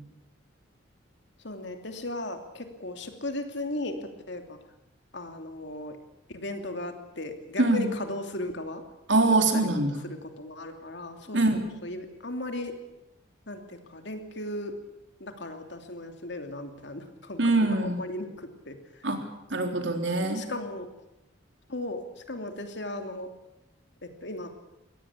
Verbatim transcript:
そうね、私は結構祝日に例えばあのイベントがあって逆にうん。稼働する側だああ、ったりそうなんだ。することもあるから、そうそううん。そういあんまりなんていうか連休だから私も休めるなみたいな感う覚があんまん。りなくって、あ、なるほどでしね。かもそうしかも私はあの、えっと、今